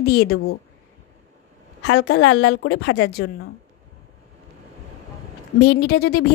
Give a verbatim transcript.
দিয়ে দেবো হালকা লাল লাল করে ভাজার জন্য। ভেন্ডিটা যদি